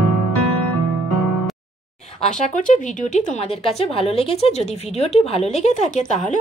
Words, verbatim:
আশা করছি ভিডিওটি তোমাদের কাছে ভালো লেগেছে। যদি ভিডিওটি ভালো লেগে থাকে তাহলে